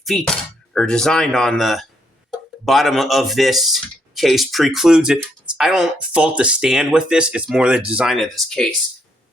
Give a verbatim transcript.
feet are designed on the bottom of this case precludes it. I don't fault the stand with this. It's more the design of this case.